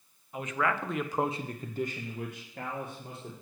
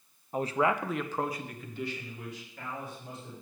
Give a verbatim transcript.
I was rapidly approaching the condition in which Alice must have